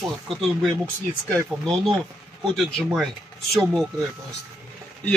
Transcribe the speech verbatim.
в котором бы я мог сидеть скайпом, но оно хоть отжимай, все мокрое просто.